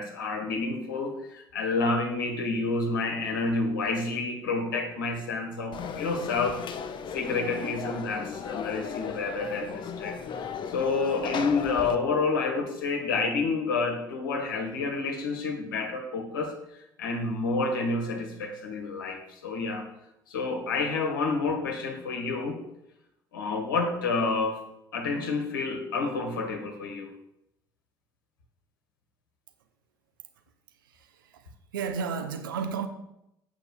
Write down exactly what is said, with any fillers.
are meaningful, allowing me to use my energy wisely, protect my sense of you know self, seek recognition that's nourishing rather than distract. So, in the overall, I would say guiding uh, toward healthier relationship, better focus, and more genuine satisfaction in life. So, yeah. So, I have one more question for you. Uh, what uh, attention feel uncomfortable for you? Yeah, the, the uncom-